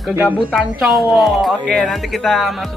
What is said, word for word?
Kegabutan cowok. Oke, nanti kita masuk